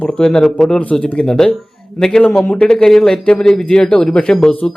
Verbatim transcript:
പുറത്തുവരുന്ന റിപ്പോർട്ടുകൾ സൂചിപ്പിക്കുന്നുണ്ട്. എന്തൊക്കെയാണ് മമ്മൂട്ടിയുടെ കരിയറിൽ ഏറ്റവും വലിയ വിജയമായിട്ട് ഒരുപക്ഷെ ബസൂക്ക